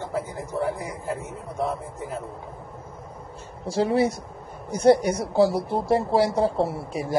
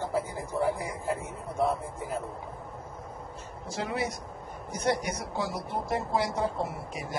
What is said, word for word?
campaña electorales Caribe nuevamente en Aruba. José Luis, ese, ese, cuando tú te encuentras con que la